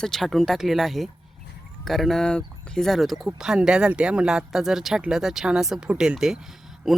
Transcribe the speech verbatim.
छाटून टाकलेलं आहे, कारण हे झालं होतं खूप फांद्या झालत्या. म्हणलं आत्ता जर छाटलं तर छान असं फुटेल ते.